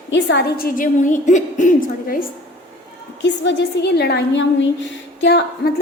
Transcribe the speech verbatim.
ये सारी चीज़ें हुई सॉरी गाइस, किस वजह से ये लड़ाइयाँ हुई, क्या मतलब